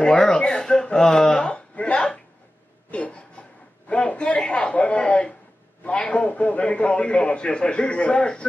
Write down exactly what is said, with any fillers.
world. Uh, Good help. Bye bye. Cool, cool. Let me call the cops. Yes, I should.